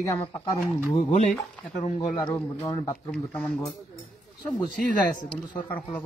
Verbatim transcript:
আমাৰ পাকা ৰুম গ'লেই এটা ৰুম গ'ল আৰু বাথৰুম দুটামান গ'ল, চব গুচি যাই আছে, কিন্তু চৰকাৰৰ ফালৰ